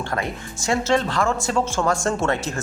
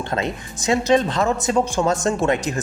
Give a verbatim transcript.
थानाय सेन्ट्रेल भारत सेबक समाजजों गनायथि